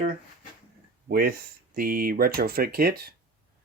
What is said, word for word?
with the retrofit kit.